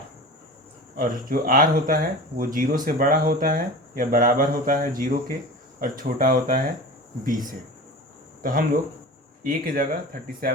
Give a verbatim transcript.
और जो आर होता है वो जीरो से बड़ा होता है या बराबर होता है जीरो के, और छोटा होता है बी से। तो हम लोग ए की जगह थर्टी सेवन